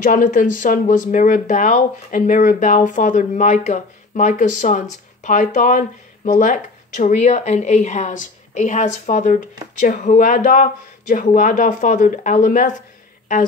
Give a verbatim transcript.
Jonathan's son was Merib-Baal, and Merib-Baal fathered Micah. Micah's sons, Pithon, Melech, Teriah, and Ahaz. Ahaz fathered Jehoiada. Jehoiada fathered Alemeth.